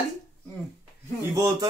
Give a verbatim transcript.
E voltando